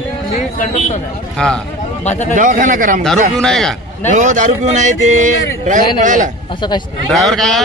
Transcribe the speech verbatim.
मी conductor आहे. हा दवाखाना करा. दारू पिऊन आहे का? हो दारू पिऊन आहे ते ड्रायव्हर. असं काय ड्रायव्हर काय